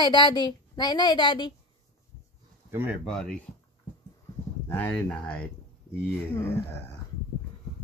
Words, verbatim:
Hey, Daddy. Night, night, Daddy. Come here, buddy. Night, night. Yeah. Hmm.